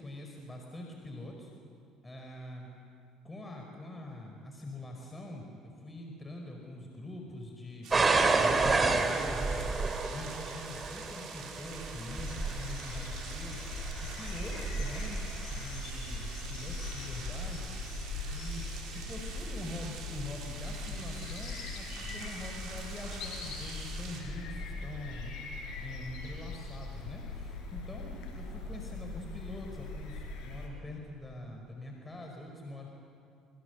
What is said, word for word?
conheço bastante pilotos. Uh, com, a, com a, a simulação, eu fui entrando em alguns grupos de... possuem um hobby da simulação, assim como um hobby da aviação, eles estão juntos, estão é, entrelaçados, né? Então, eu fui conhecendo alguns pilotos, alguns moram perto da, da minha casa, outros moram